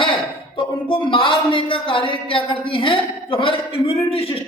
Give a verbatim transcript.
है तो उनको मारने का कार्य क्या करती हैं, जो हमारे इम्यूनिटी सिस्टम